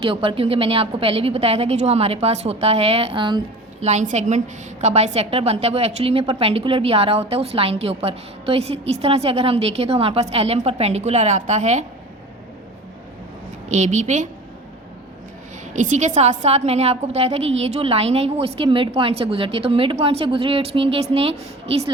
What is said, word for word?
के ऊपर, क्योंकि मैंने आपको पहले भी बताया था कि जो हमारे पास होता है लाइन सेगमेंट का बाइसेक्टर बनता है वो एक्चुअली में परपेंडिकुलर भी आ रहा होता है उस लाइन के ऊपर। तो इस इस तरह से अगर हम देखें तो हमारे पास एल एम परपेंडिकुलर आता है ए बी पे। इसी के साथ साथ मैंने आपको बताया था कि ये जो लाइन है वो इसके मिड पॉइंट से गुजरती है, तो मिड पॉइंट से गुजरी इट्स मीन कि इसने इस